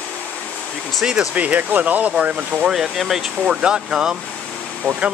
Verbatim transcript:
You can see this vehicle and all of our inventory at M H Ford dot com or come